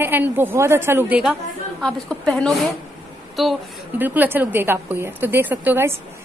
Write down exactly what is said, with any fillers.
And बहुत अच्छा look देगा। आप इसको पहनोगे तो बिल्कुल अच्छा लुक देगा आपको ये। तो देख सकते हो गाइस,